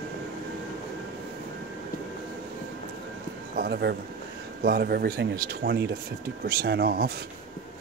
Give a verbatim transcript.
A lot of every, a lot of everything is twenty to fifty percent off.